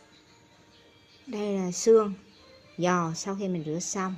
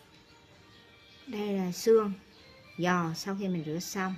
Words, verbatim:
Đây là xương giò sau khi mình rửa xong.